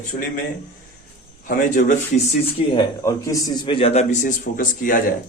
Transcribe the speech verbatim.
Actually में हमें जरूरत किस चीज की है और किस चीज पे ज्यादा विशेष फोकस किया जाए।